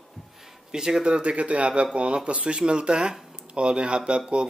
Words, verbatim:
पीछे की तरफ देखें तो यहाँ पे आपको ऑन ऑफ का स्विच मिलता है और यहाँ पे आपको